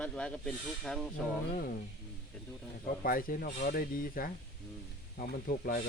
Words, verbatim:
นัดไว้ก็เป็นทุกครั้งสองเป็นทุกครั้งสองเขาไปใช่เนาะเขาได้ดีซะเอามันทุกข์ไร